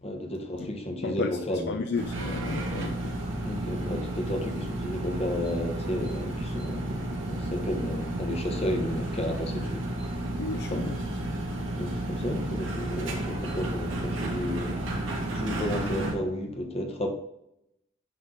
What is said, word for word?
Ouais, peut-être des trucs qui sont utilisés Après, pour ça faire sera un musée aussi, quoi. Donc, euh, ouais, c'est peut-être un truc qui sont utilisés pour faire, euh, tu sais, euh, qui sont, ça s'appelle, euh, quand les chasseurs ils vont carapacer dessus. Sûrement. Donc, c'est comme ça, je pense que, euh, pourquoi pas, je pense que, euh, je vais pas rentrer là, oui, peut-être.